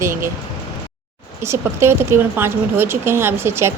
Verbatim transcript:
देंगे। इसे पकते हुए तकरीबन पाँच मिनट हो चुके हैं। अब इसे चेक